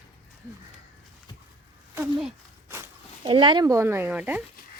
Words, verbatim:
എല്ലാവരും പോകുന്നു ഇങ്ങോട്ട്.